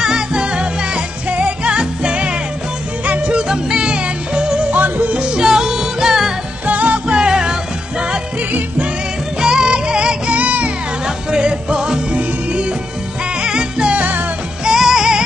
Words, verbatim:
rise up and take a stand, and to the man on whose shoulders the world must depend. Yeah, yeah, yeah. And I pray for peace.